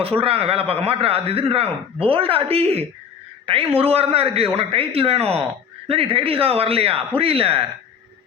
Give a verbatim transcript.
சொல்கிறாங்க வேலை பார்க்க மாட்டேற அது இதுன்றாங்க. போல்டாக அடி. டைம் ஒரு வாரம் தான் இருக்குது. உனக்கு டைட்டில் வேணும். இல்லை நீ டைட்டிலுக்காக வரலையா? புரியல.